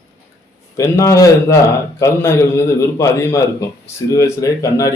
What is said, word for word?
பெண்ணாக இருந்தால் கல் நகைகள் மீது விருப்பம் அதிகமாக இருக்கும். சிறு வயசுலேயே கண்ணாடி